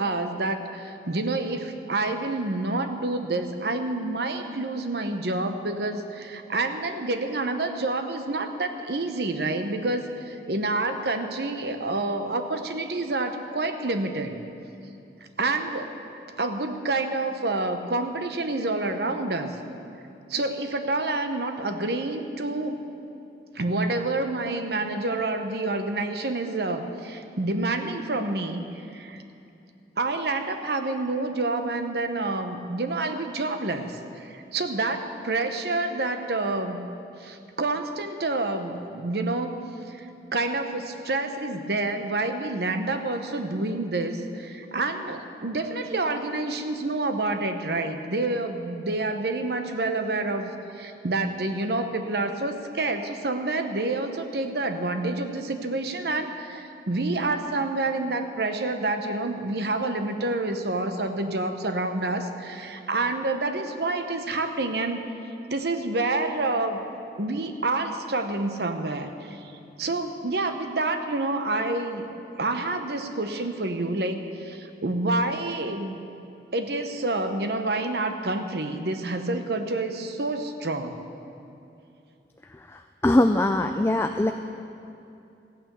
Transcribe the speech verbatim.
us that, you know, if I will not do this, I might lose my job. Because and then getting another job is not that easy, right? Because in our country, uh, opportunities are quite limited, and a good kind of uh, competition is all around us. So if at all I am not agreeing to whatever my manager or the organization is uh, demanding from me, I'll end up having no job, and then, um, you know, I'll be jobless. So that pressure, that uh, constant, um you know, kind of stress is there. Why we land up also doing this, and definitely organizations know about it, right? They they are very much well aware of that. You know, people are so scared. So somewhere they also take the advantage of the situation, and we are somewhere in that pressure that, you know, we have a limited resource or the jobs around us, and uh, that is why it is happening. And this is where uh, we are struggling somewhere. So yeah, with that, you know, i i have this question for you, like, why it is, uh, you know, why in our country this hustle culture is so strong? Um, uh, yeah, like